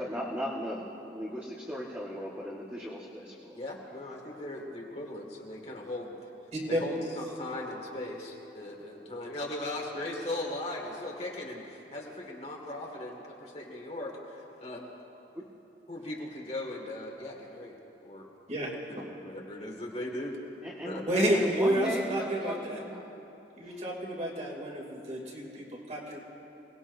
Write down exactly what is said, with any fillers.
But not, not in the linguistic storytelling world, but in the visual space world. Yeah, no, I think they're the equivalents, and they kind of hold, they hold time and space and, and time. Although Alex Gray's still alive, he's still kicking, and has a freaking nonprofit in upper state New York, uh, where people can go and, uh, yeah, get married, or yeah, whatever it is that they do. And, and wait, you were also talking about that. You were talking about that one of the two people, Patrick